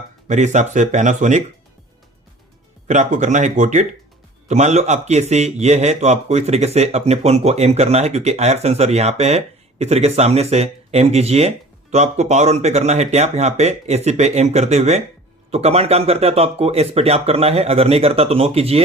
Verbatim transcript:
मेरे हिसाब से पैनासोनिक। फिर आपको करना है गोट इट। तो मान लो आपकी ऐसे ये है, तो आपको इस तरीके से अपने फोन को एम करना है, क्योंकि आई आर सेंसर यहाँ पे है। इस तरीके से सामने से एम कीजिए। तो आपको पावर ऑन पे करना है टैप, यहाँ पे एसी पे एम करते हुए। तो कमांड काम करता है तो आपको एस पे टैप करना है, अगर नहीं करता तो नो कीजिए।